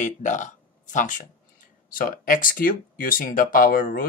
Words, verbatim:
the function. So x cubed using the power rule